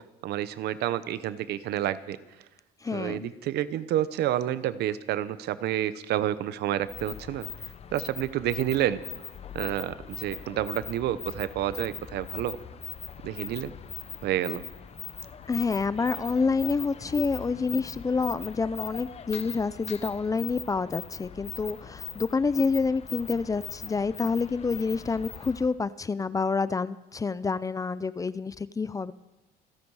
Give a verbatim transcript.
আমার এই সময়টা আমাকে এইখান থেকে এইখানে লাগবে। তো হুম। এদিক থেকে কিন্তু হচ্ছে অনলাইনটা বেস্ট। কারণ হচ্ছে আপনাকে এক্সট্রা ভাবে কোনো সময় রাখতে হচ্ছে না। জাস্ট আপনি একটু দেখে নিলেন আ যে কোনটা প্রোডাক্ট নিবো, কোথায় পাওয়া যায়, কোথায় ভালো দেখে নিলেন, হয়ে গেল। হ্যাঁ, আবার অনলাইনে হচ্ছে ওই জিনিসগুলো যেমন অনেক জিনিস আছে যেটা অনলাইনেই পাওয়া যাচ্ছে। কিন্তু দোকানে যেয়ে যদি আমি কিনতে যাচ্ছি যাই তাহলে কিন্তু ওই জিনিসটা আমি খুঁজেও পাচ্ছি না বা ওরা জানছেন জানে না যে এই জিনিসটা কি হবে।